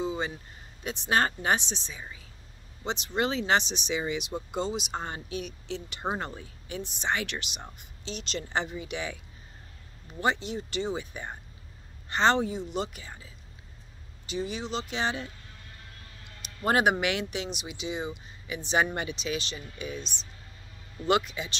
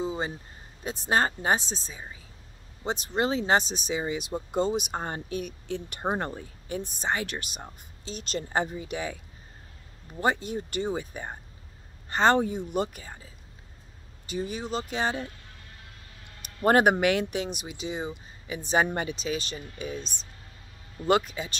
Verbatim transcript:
and that's not necessary. What's really necessary is what goes on e internally, inside yourself, each and every day. What you do with that, how you look at it. Do you look at it? One of the main things we do in Zen meditation is look at